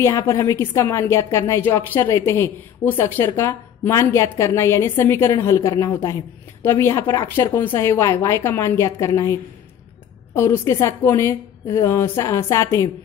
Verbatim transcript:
यहाँ पर हमें किसका मान ज्ञात करना है, जो अक्षर रहते हैं उस अक्षर का मान ज्ञात करना यानी समीकरण हल करना होता है। तो अभी यहाँ पर अक्षर कौन सा है, वाई, वाई का मान ज्ञात करना है और उसके साथ कौन है, सात है